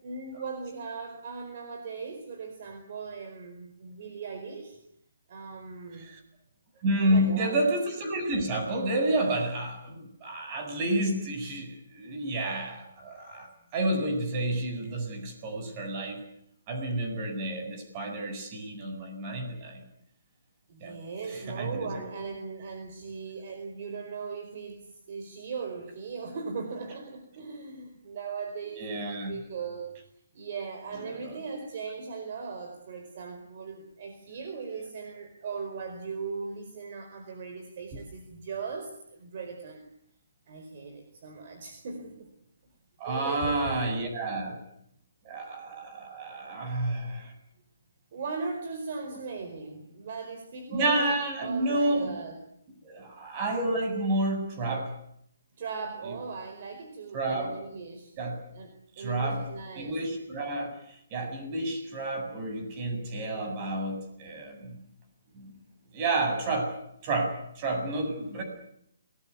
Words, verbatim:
Mm, what we have uh, nowadays, for example, um, Billie Eilish. Um, oh my Mm, yeah, God. that, that's a super good example. Yeah, yeah, but uh, at least she, yeah, uh, I was going to say she doesn't expose her life. I remember the the spider scene on my mind, and I, yeah, Yes, I no, didn't say. and and and she and you don't know if it's she or he. Or Nowadays it's Yeah. difficult. Yeah, and everything has changed a lot. For example, uh, here we listen, or what you listen on on the radio stations is just reggaeton. I hate it so much. Ah, yeah. Ah. One or two songs maybe, but it's people like, Yeah, oh my no, god, I like more trap. trap. Oh, I like it too, but in Trap, English. yeah, And in English is trap, nice. English trap, yeah, English trap, or you can tell about, um, yeah, trap, trap, trap. No,